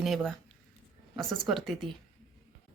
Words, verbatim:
नाही बघा, असंच करते ती.